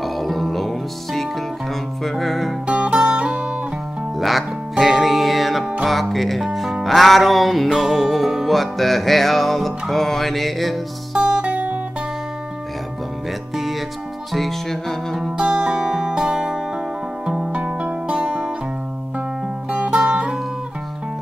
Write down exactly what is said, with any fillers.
all alone seeking comfort, like a penny in a pocket. I don't know what the hell the point is. Have I met the expectation?